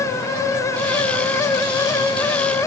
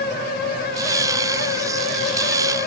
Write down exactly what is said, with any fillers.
(no speech)